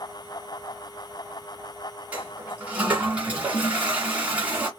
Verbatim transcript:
(no speech)